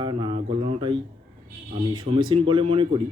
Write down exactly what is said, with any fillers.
না গলানোটাই আমি সমীচীন বলে মনে করি।